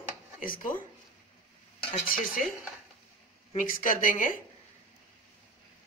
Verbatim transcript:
इसको अच्छे से मिक्स कर देंगे।